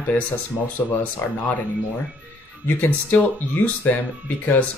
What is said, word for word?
campus, as most of us are not anymore, you can still use them because